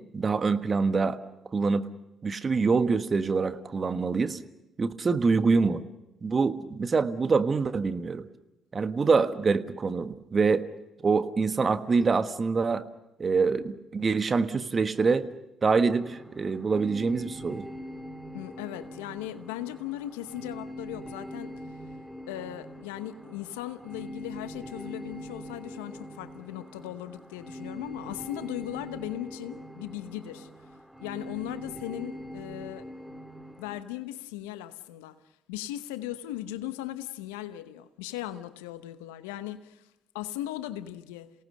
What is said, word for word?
daha ön planda kullanıp güçlü bir yol gösterici olarak kullanmalıyız? Yoksa duyguyu mu? Bu mesela bu da bunu da bilmiyorum. Yani bu da garip bir konu ve o insan aklıyla aslında e, gelişen bütün süreçlere dahil edip e, bulabileceğimiz bir soru. Hmm, Evet, yani bence bunların kesin cevapları yok. Zaten e, yani insanla ilgili her şey çözülebilmiş olsaydı şu an çok farklı bir noktada olurduk diye düşünüyorum ama aslında duygular da benim için bir bilgidir. Yani onlar da senin e, verdiğin bir sinyal aslında. Bir şey hissediyorsun, vücudun sana bir sinyal veriyor. Bir şey anlatıyor o duygular. Yani aslında o da bir bilgi.